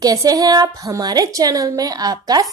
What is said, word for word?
कैसे हैं आप? हमारे चैनल में आपका